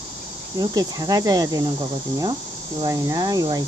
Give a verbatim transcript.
이렇게 작아져야 되는 거거든요. 이 아이나 이 아이